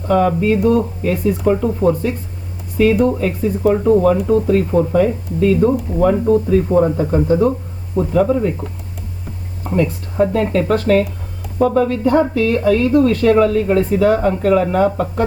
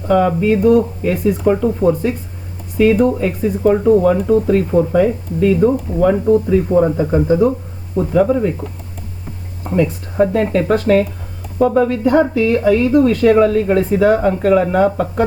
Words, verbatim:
ಬಿದು S equal to four six, Siddu X equal to one to three four five, ಡಿದು one to three four ಅಂತಕ್ಕಂಥದ್ದು ಉತ್ತರ ಬರಬೇಕು. Next ಹದಿನೆಂಟನೇ ಪ್ರಶ್ನೆ, ಒಬ್ಬ ವಿದ್ಯಾರ್ಥಿ ಐದು ವಿಷಯಗಳಲ್ಲಿ ಗಳಿಸಿದ ಅಂಕಗಳನ್ನು ಪಕ್ಕದ